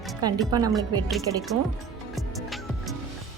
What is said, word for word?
கண்டிப்பாக நம்மளுக்கு வெற்றி கிடைக்கும்.